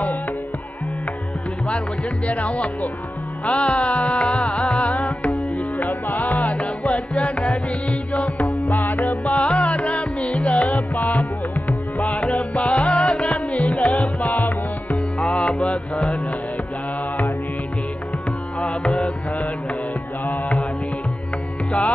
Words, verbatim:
इस बार वचन दे रहा हूं आपको। आ, इस बार वचन लीजो, बार बार मिल पावो, बार बार मिल पावो। अब घर जाने दे, अब घर जाने